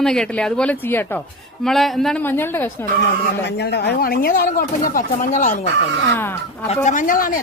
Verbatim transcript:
കേട്ടില്ലേ, അതുപോലെ ചെയ്യാട്ടോ. നമ്മളെ എന്താണ് മഞ്ഞളുടെ കഷ്ണം മഞ്ഞളുടെ ഉണങ്ങിയതായാലും കുഴപ്പമില്ല, പച്ചമഞ്ഞളായാലും കുഴപ്പമില്ല. ആ പച്ചമഞ്ഞളാണ്